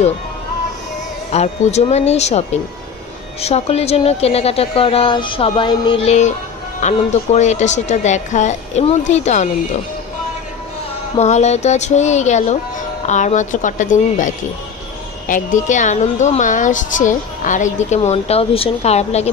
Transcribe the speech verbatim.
আর পুজো মানেই শপিং, সকলের জন্য কেনাকাটা করা, সবাই মিলে আনন্দ করে এটা সেটা দেখা, এর মধ্যেই তো আনন্দ। মহালয়া তো আজ হয়েই গেল, আর মাত্র কটা দিন বাকি। একদিকে আনন্দ মা আসছে, আর একদিকে মনটাও ভীষণ খারাপ লাগে